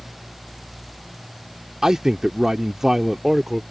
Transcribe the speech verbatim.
I think that writing violent articles